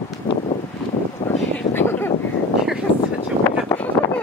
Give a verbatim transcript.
You're such a weirdo.